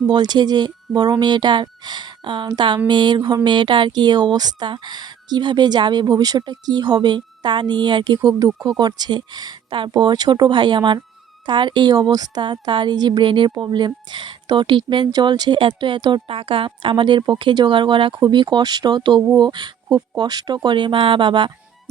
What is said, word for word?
বলছে যে বড় মেয়েটার তা মেয়ের ঘর মেয়েটা আর কি এ অবস্থা, কিভাবে যাবে, ভবিষ্যৎটা কি হবে তা নিয়ে আর কি খুব দুঃখ করছে। তারপর ছোট ভাই আমার, তার এই অবস্থা, তার এই যে ব্রেনের প্রবলেম, তো ট্রিটমেন্ট চলছে। এত এত টাকা আমাদের পক্ষে জোগাড় করা খুবই কষ্ট, তবুও খুব কষ্ট করে মা বাবা